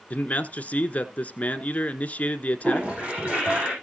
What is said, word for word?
Didn't Master see that this man-eater initiated the attack?